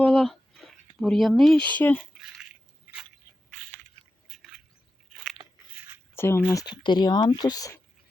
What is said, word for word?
бур'яни ще. Це у нас тут теріантус.